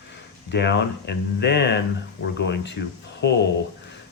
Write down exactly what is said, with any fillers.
down, and then we're going to pull